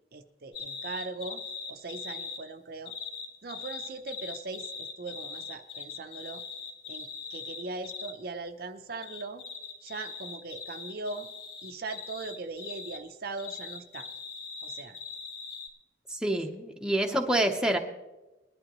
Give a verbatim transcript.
este, en cargo, o seis años fueron, creo. No, fueron siete, pero seis estuve como más a, pensándolo en que quería esto, y al alcanzarlo ya como que cambió y ya todo lo que veía idealizado ya no está. O sea. Sí, y eso puede ser.